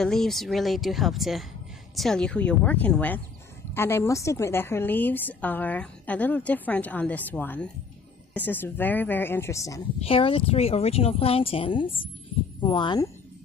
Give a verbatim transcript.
The leaves really do help to tell you who you're working with. And I must admit that her leaves are a little different on this one. This is very, very interesting. Here are the three original plantains. One,